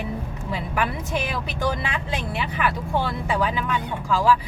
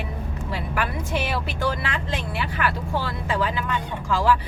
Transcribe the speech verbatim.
เหมือนปั๊มเชลปิโตนัสอะไรอย่างเนี้ยค่ะทุกคนแต่ว่าน้ำมันของเขาอะ